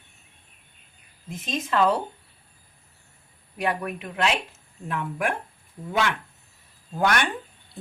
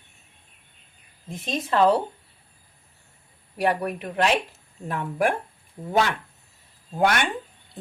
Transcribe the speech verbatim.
This is how we are going to write number one. one